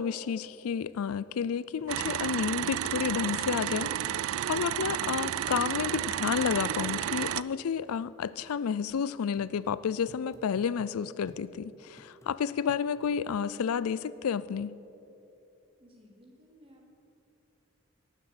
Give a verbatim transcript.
इस चीज़ की अ, के लिए कि मुझे अ, नींद भी थोड़ी ढंग से आ जाए और मैं अपना अ, काम में भी ध्यान लगा पाऊँ कि अ, मुझे अ, अच्छा महसूस होने लगे वापस जैसा मैं पहले महसूस करती थी। आप इसके बारे में कोई अ, सलाह दे सकते हैं अपनी? जी, बिल्कुल मैं आप